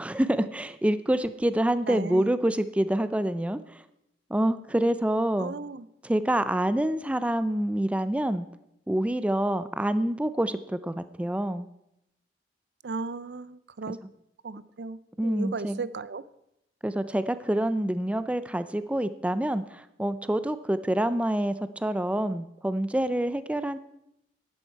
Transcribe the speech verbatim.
읽고 싶기도 한데 예. 모르고 싶기도 하거든요. 어 그래서 어. 제가 아는 사람이라면 오히려 안 보고 싶을 것 같아요. 아 그럴 그래서 것 같아요. 음 이유가 제 있을까요? 그래서 제가 그런 능력을 가지고 있다면 어 저도 그 드라마에서처럼 범죄를 해결한